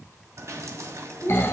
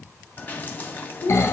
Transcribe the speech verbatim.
(no speech)